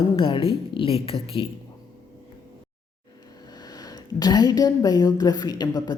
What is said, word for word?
Bengali लेखकी. ಡ್ರೈಡನ್ biography ಎಂಬ